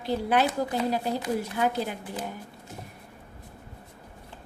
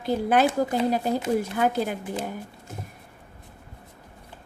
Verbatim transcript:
आपकी लाइफ को कहीं ना कहीं उलझा के रख दिया है।